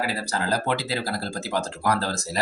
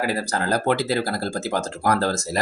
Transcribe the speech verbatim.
கணிதம் சேனல்ல போட்டித் தேர்வு கணக்குகள் பத்தி பார்த்துட்டு இருக்கோம். அந்த வரிசையில